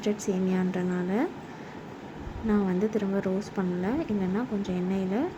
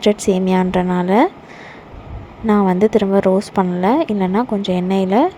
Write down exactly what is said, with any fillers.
roasted சேமியான்றனால நான் வந்து திரும்ப ரோஸ்ட் பண்ணல, இல்லைன்னா கொஞ்சம் எண்ணெயில்